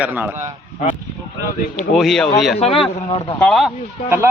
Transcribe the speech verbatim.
करने वाला। ਉਹੀ ਆ ਉਹੀ ਆ ਕਾਲਾ ਕੱਲਾ